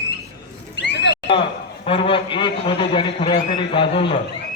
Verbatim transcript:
पर्व एक मध्ये ज्यांनी खऱ्या अर्थाने गाजवलं